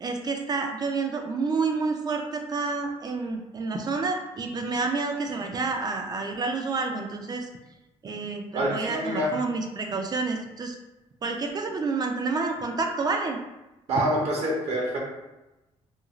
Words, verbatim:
es que está lloviendo muy, muy fuerte acá en, en la zona y pues me da miedo que se vaya a, a ir la luz o algo, entonces eh, pues Vale, voy a tomar como mis precauciones. Entonces, cualquier cosa, pues nos mantenemos en contacto, ¿vale? Va, me parece perfecto.